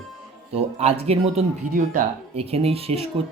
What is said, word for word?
তো আজকের মতন ভিডিওটা এখানেই শেষ করছি।